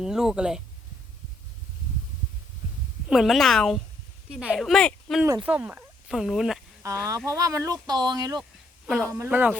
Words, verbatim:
ลูกอะไรเหมือนมะนาวที่ไหนลูกไม่มันเหมือนส้มอ่ะฝั่งนู้นอ่ะอ๋อเพราะว่ามันลูกโตไงลูกมันออกมันออก